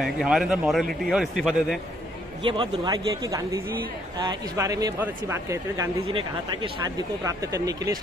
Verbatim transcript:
कि हमारे अंदर मॉरलिटी है और इस्तीफा दे दें। ये बहुत दुर्भाग्य है कि गांधी जी इस बारे में बहुत अच्छी बात कहते हैं। गांधी जी ने कहा था कि शांति को प्राप्त करने के लिए